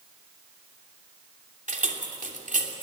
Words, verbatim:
(no speech)